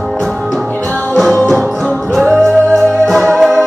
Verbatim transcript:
(no speech)